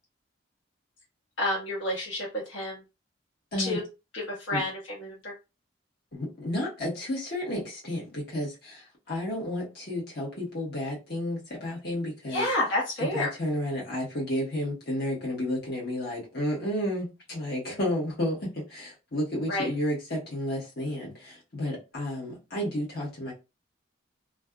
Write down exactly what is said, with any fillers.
Um, your relationship with him Um, too? Do you have a n friend or family member? n not uh, to a certain extent because I don't want to tell people bad things about him because Yeah, that's if I fair. turn around and I forgive him, then they're gonna be looking at me like, "Mm-mm," like, "Look at what you Right. you're accepting less than." But, um, I do talk to my